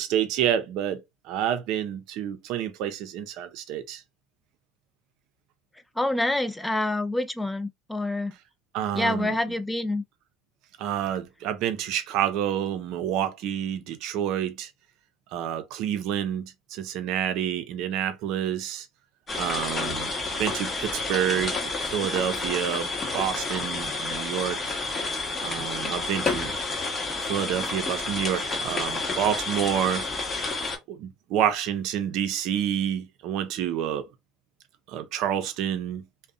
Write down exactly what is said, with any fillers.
States yet, but I've been to plenty of places inside the states. Oh, nice. Uh, which one? Or yeah, where Um, have you been? uh, I've been to Chicago, Milwaukee, Detroit, uh, Cleveland, Cincinnati, Indianapolis. Um, been to Pittsburgh, Philadelphia, Boston, New York. Um, I've been to Philadelphia, Boston, New York, um, Baltimore, Washington D C. I went to uh, uh, Charleston.